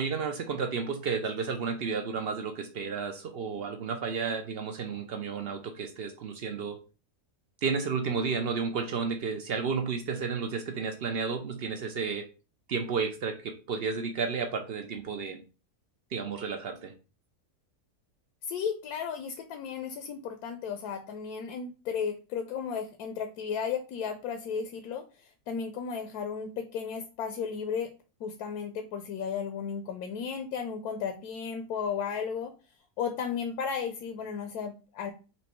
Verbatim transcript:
Llegan a darse contratiempos que tal vez alguna actividad dura más de lo que esperas o alguna falla, digamos, en un camión, auto que estés conduciendo. Tienes el último día, ¿no? De un colchón de que si algo no pudiste hacer en los días que tenías planeado, pues tienes ese tiempo extra que podrías dedicarle aparte del tiempo de, digamos, relajarte. Sí, claro, y es que también eso es importante, o sea, también entre, creo que como de- entre actividad y actividad, por así decirlo, también como dejar un pequeño espacio libre justamente por si hay algún inconveniente, algún contratiempo o algo, o también para decir, bueno, no sé, a-